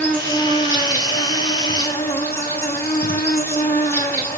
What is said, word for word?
(no speech)